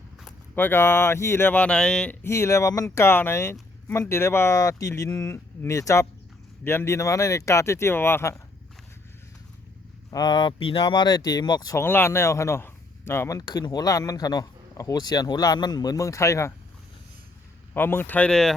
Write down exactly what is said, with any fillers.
ก็ก็ฮี่เลยว่าไหนฮี่เลยว่ามันกาไหนมันติเลยว่าตีลินเนี่ยจับเดียนดินมาในกาที่ที่ว่าค่ะอ่าปีหน้ามาได้ตีหมอกสองล้านแนวค่ะเนาะอ่ามันขึ้นหัวล้านมันค่ะเนาะโหเสียนหัวล้านมันเหมือนเมืองไทยค่ะเพราะเมืองไทยเด้